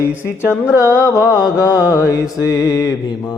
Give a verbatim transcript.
ऐसी चंद्रभागा ऐसे भीमा